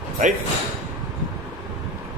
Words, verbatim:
right?